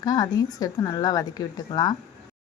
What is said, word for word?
அதையும் சேர்த்து நல்லா வதக்கி விட்டுக்கலாம்.